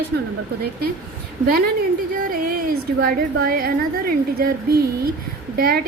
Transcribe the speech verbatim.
Number को देखते हैं। When an integer a is divided by another integer b that